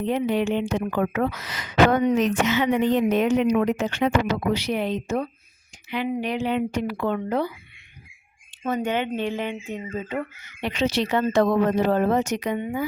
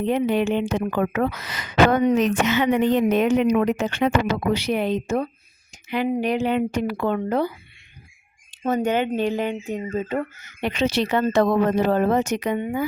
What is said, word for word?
ನನಗೆ ನೇರಳೆ ಹಣ್ಣು ತಂದು ಕೊಟ್ಟರು. ಸೊ ನಿಜ ನನಗೆ ನೇರಳೆ ಹಣ್ಣು ನೋಡಿದ ತಕ್ಷಣ ತುಂಬ ಖುಷಿ ಆಯಿತು. ಆ್ಯಂಡ್ ನೇರಳೆ ಹಣ್ಣು ತಿಂದ್ಕೊಂಡು ಒಂದೆರಡು ನೇರಳೆ ಹಣ್ಣು ತಿಂದ್ಬಿಟ್ಟು ನೆಕ್ಸ್ಟು ಚಿಕನ್ ತೊಗೊಬಂದರು ಅಲ್ವಾ, ಚಿಕನ್ನ